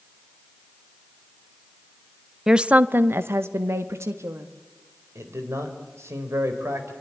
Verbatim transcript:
Here's something as has been made particular. It did not seem very practical.